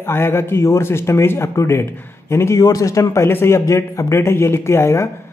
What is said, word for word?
आएगा कि your system is up to date, यानी कि योर सिस्टम पहले से ही अपडेट अपडेट है ये लिख के आएगा।